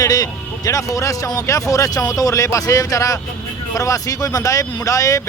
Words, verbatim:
ਜਿਹੜੇ ਜਿਹੜਾ ਫੋਰੈਸਟ ਚੌਂਕ ਆ, ਫੋਰੈਸਟ ਚੌਂਕ ਤੋਂ ਉਰਲੇ ਪਾਸੇ ਇਹ ਵਿਚਾਰਾ ਪ੍ਰਵਾਸੀ ਕੋਈ ਬੰਦਾ, ਇਹ ਮੁੰਡਾ ਇਹ